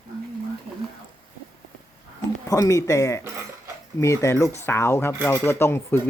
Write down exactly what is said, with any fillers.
เพราะมีแต่มีแต่ลูกสาวครับเราก็ต้องฝึก